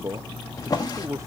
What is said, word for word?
Bom.